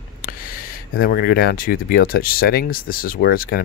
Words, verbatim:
And then we're going to go down to the B L Touch settings. This is where it's going